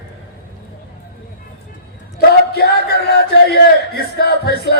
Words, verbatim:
तो अब क्या करना चाहिए, इसका फैसला